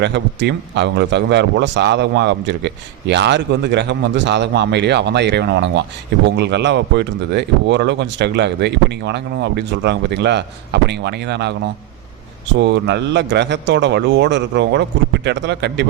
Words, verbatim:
கிரக புத்தியும் அவங்களுக்கு தகுந்தாறு போல் சாதகமாக அமைஞ்சிருக்கு. யாருக்கு வந்து கிரகம் வந்து சாதகமாக அமையலையோ அவன் தான் இறைவனை வணங்குவான். இப்போ உங்களுக்கு நல்லா போயிட்டு இருந்தது, இப்போ ஓரளவு கொஞ்சம் ஸ்ட்ரகிள் ஆகுது, இப்போ நீங்கள் வணங்கணும் அப்படின்னு சொல்கிறாங்க பார்த்தீங்களா, அப்போ நீங்கள் வணங்கி தான் ஆகணும். ஸோ நல்ல கிரகத்தோட வலுவோடு இருக்கிறவங்க கூட குறிப்பிட்ட இடத்துல கண்டிப்பாக